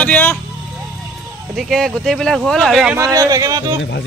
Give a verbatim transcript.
গতিকে গোটেইবিলাক হ'ল আৰু আমাৰ